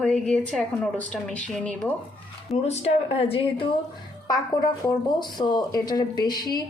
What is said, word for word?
হয়ে গিয়েছে। এখন নুডলসটা মিশিয়ে নিব। নুডলসটা যেহেতু পাকোড়া করব, সো এটারে বেশি